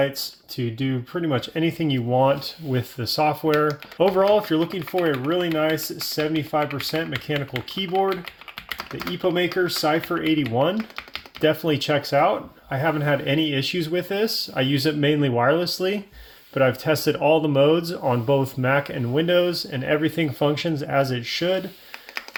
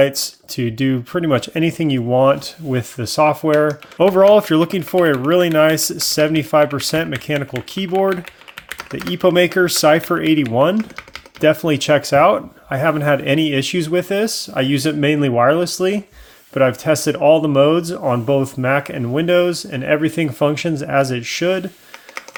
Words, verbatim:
to do pretty much anything you want with the software. Overall, if you're looking for a really nice seventy-five percent mechanical keyboard, the EpoMaker Cypher eighty-one definitely checks out. I haven't had any issues with this. I use it mainly wirelessly, but I've tested all the modes on both Mac and Windows, and everything functions as it should.